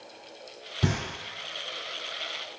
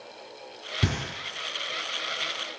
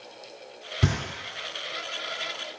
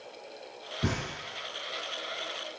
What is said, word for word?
(no speech)